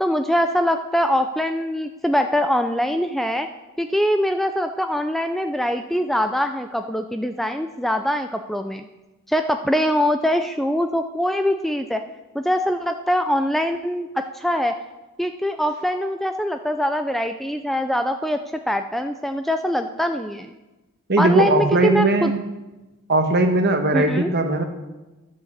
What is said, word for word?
तो मुझे ऐसा लगता है ऑफलाइन से बेटर ऑनलाइन है, क्योंकि मेरे को ऐसा लगता है ऑनलाइन में वैरायटी ज्यादा है, कपड़ों की डिजाइन ज्यादा है कपड़ों में। चाहे कपड़े हो चाहे शूज हो कोई भी चीज है, मुझे ऐसा लगता है ऑनलाइन अच्छा है। क्योंकि ऑफलाइन में मुझे ऐसा लगता है ज्यादा वैरायटीज है, ज्यादा कोई अच्छे पैटर्न्स है, मुझे ऐसा लगता नहीं है नहीं देखो ऑनलाइन में, क्योंकि ऑफलाइन मैं खुद। में ऑफलाइन में ना वैरायटी हम्म। कम है ना।